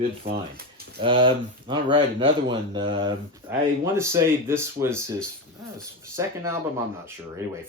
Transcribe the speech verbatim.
Good find. Um, all right, another one. Uh, I want to say this was his uh, second album. I'm not sure. Anyway,